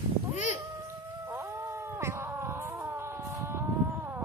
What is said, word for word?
(no speech)